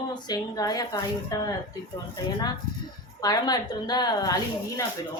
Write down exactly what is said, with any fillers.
செங்காய் காய் விட்டால் தூக்கிட்டு வந்துட்டேன். ஏன்னா பழமாக எடுத்துருந்தா அழுகி வீணாக போயிடும்.